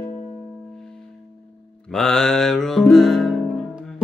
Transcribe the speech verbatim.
My romance